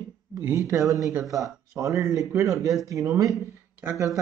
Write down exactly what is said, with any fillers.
ही travel नहीं करता। Solid, liquid और गैस तीनों में क्या करता